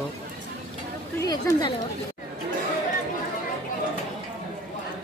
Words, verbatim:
तुझी एक्झाम झाल्यावर